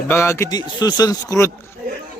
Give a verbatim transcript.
बघा किती सुसंस्कृत